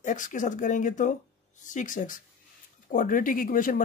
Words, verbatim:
X के साथ करेंगे तो सिक्स एक्स। Quadratic equation